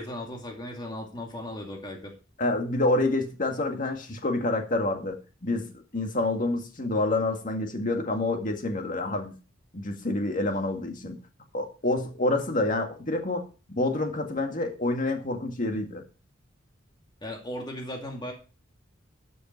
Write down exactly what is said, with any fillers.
Yatağın altına saklanıyor, yatağın altından falan alıyordu o kaykları. Ee, bir de oraya geçtikten sonra bir tane şişko bir karakter vardı. Biz insan olduğumuz için duvarların arasından geçebiliyorduk ama o geçemiyordu, böyle hafif cüsseli bir eleman olduğu için. O, o- orası da yani direkt o Bodrum katı bence oyunun en korkunç yeriydi. Yani orada biz zaten